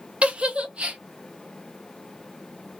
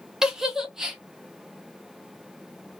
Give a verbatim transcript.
(no speech)